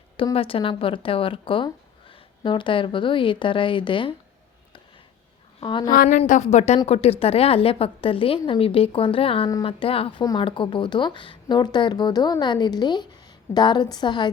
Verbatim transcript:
ತುಂಬ ಚೆನ್ನಾಗಿ ಬರುತ್ತೆ ವರ್ಕು. ನೋಡ್ತಾ ಇರ್ಬೋದು ಈ ಥರ ಇದೆ. On on and of button ಕೊಟ್ಟಿರ್ತಾರೆ ಅಲ್ಲೇ ಪಕ್ಕದಲ್ಲಿ. ನಮಗೆ ಬೇಕು ಅಂದರೆ ಆನ್ ಮತ್ತು ಆಫು ಮಾಡ್ಕೋಬೋದು. ನೋಡ್ತಾ ಇರ್ಬೋದು ನಾನಿಲ್ಲಿ ದಾರದ ಸಹಾಯ